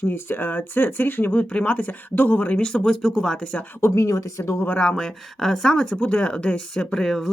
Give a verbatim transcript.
Це, це рішення будуть прийматися, договори між собою спілкуватися, обмінюватися договорами. Саме це буде десь при